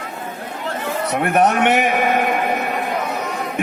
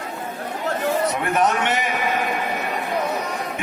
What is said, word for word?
संविधान में